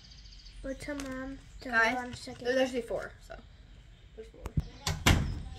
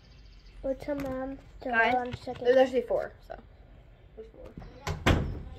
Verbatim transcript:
What's her mom? Guys, there's actually four, so. There's four.